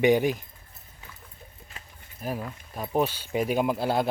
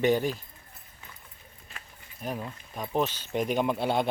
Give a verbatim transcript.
berry. Ayan, oh. Tapos pwede ka mag-alaga